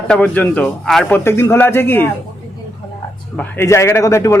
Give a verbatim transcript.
আটটা পর্যন্ত। আর প্রত্যেকদিন খোলা আছে কি? বাহ, এই জায়গাটা কোথায় একটু বলে